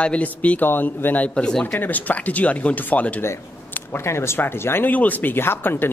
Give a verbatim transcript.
I will speak on when I present. What kind of a strategy are you going to follow today? What kind of a strategy? I know you will speak. You have content.